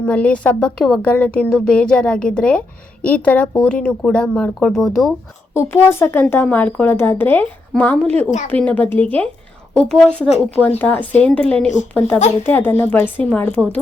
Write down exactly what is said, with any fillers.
ನಿಮ್ಮಲ್ಲಿ ಸಬ್ಬಕ್ಕಿ ಒಗ್ಗರಣೆ ತಿಂದು ಬೇಜಾರಾಗಿದ್ದರೆ ಈ ಥರ ಪೂರಿನೂ ಕೂಡ ಮಾಡ್ಕೊಳ್ಬೋದು. ಉಪವಾಸಕ್ಕಂತ ಮಾಡ್ಕೊಳ್ಳೋದಾದರೆ ಮಾಮೂಲಿ ಉಪ್ಪಿನ ಬದಲಿಗೆ ಉಪವಾಸದ ಉಪ್ಪು ಅಂತ ಸೇಂದ್ರಲೆಣ್ಣೆ ಉಪ್ಪು ಅಂತ ಬರುತ್ತೆ, ಅದನ್ನು ಬಳಸಿ ಮಾಡ್ಬೋದು.